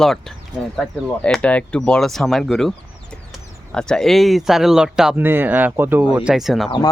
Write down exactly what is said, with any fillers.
লট, হ্যাঁ চারটে লট। এটা একটু বড় সামার গরু। আচ্ছা, এই চারের লটটা আপনি কত চাইছেন?